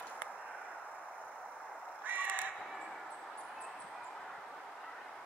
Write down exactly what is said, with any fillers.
(no speech)